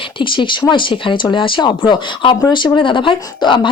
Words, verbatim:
ঠিক সেই সময় সেখানে চলে আসে অভ্র। অভ্র এসে বলে দাদা ভাই তো